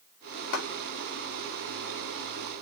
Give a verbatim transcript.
(no speech)